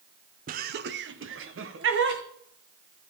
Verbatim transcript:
(no speech)